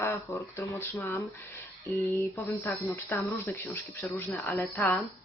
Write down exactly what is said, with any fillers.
którą otrzymałam i powiem tak, no czytałam różne książki przeróżne, ale ta